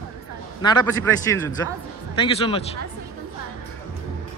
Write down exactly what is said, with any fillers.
नाडा पछि price change हुन्छ thank you so much